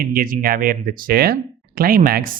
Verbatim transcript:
என்கேஜிங்காகவே இருந்துச்சு. கிளைமேக்ஸ்